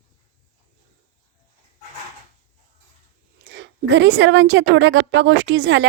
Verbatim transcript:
घरी सर्वांच्या थोड्या गप्पा गोष्टी झाल्या.